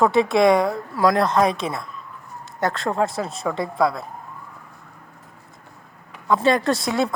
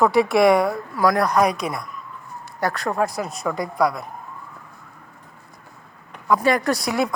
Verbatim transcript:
সঠিক মনে হয় কি না? একশো পার্সেন্ট সঠিক পাবেন। আপনি একটু স্লিপ